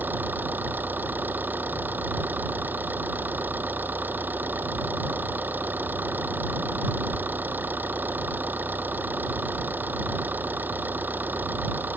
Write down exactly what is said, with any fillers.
(no speech)